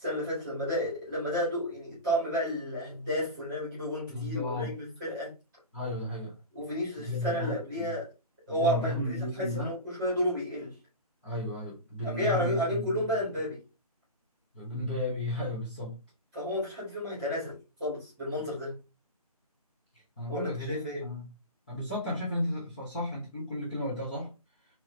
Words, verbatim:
السنه اللي فاتت لما ده لما ده دو يعني طعم بقى الهداف واللي بيجيب جوان كتير ونجم الفرقه. ايوه ده حقيقه. وفينيسيوس السنه اللي قبليها هو عمال فينيسيوس تحس ان هو كل شويه دوره بيقل. ايوه ايوه جاي عليهم كلهم بقى مبابي. مبابي حاجه بالظبط. فهو مفيش حد فيهم هيتنازل خالص بالمنظر ده. انا بقول لك شايف ايه؟ بالظبط انا شايف ان انت صح، انت بتقول كل كلمه قلتها صح.